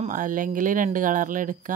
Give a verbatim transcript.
അല്ലെങ്കിൽ രണ്ട് കളറിലെടുക്കാം.